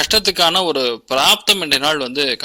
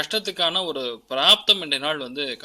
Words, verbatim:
கஷ்டத்துக்கான ஒரு பிராப்தம் இன்றைய நாள் வந்து